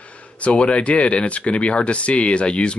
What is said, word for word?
So what I did, and it's going to be hard to see, is I used